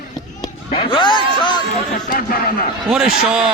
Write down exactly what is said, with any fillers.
What a shot!